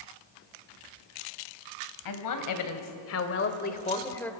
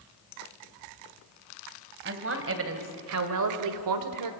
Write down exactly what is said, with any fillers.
As one evidence how well we quoted her